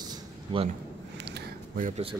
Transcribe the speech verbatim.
Bueno, voy a apreciar.